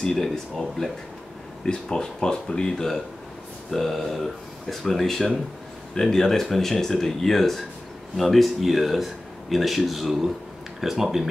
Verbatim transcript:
See that it's all black. This is possibly the the explanation. Then the other explanation is that the ears. Now these ears in a Shih Tzu has not been